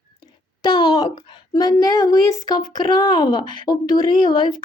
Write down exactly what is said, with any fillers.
Так, мене лиска вкрала, обдурила і вкрала.